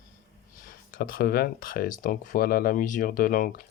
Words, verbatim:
quatre-vingt-treize. Donc voilà la mesure de l'angle